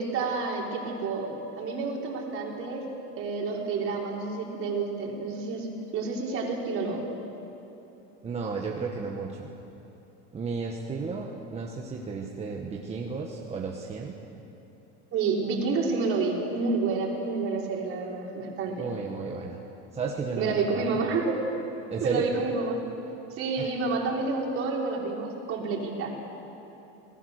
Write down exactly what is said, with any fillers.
Está, ¿qué tipo? A mí me gustan bastante eh, los K-dramas, no sé si te gusten, no sé si, es- no sé si sea tu estilo o no. No, yo creo que no mucho. Mi estilo, no sé si te viste Vikingos o Los cien. Y Vikingos sí me lo vi, muy buena, muy buena serie, la verdad, bastante. Muy, muy buena. ¿Sabes que yo no Me me la vi con mi mamá, acabé? ¿En me la vi serio? con mi mamá. Sí, mi mamá también le gustó y nos la vimos completita.